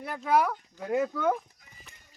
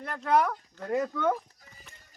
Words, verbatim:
రేపు